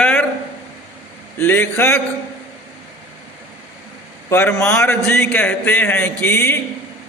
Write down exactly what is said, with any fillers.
लेखक परमार जी कहते हैं कि